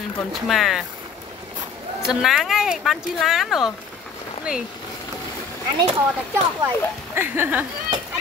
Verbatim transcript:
còn mà dầm ná ngay ban chi lá rồi này anh ấy kho ta cho vậy